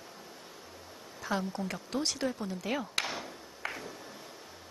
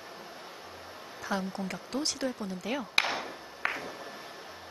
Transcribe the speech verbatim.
다음 공격도 시도해보는데요.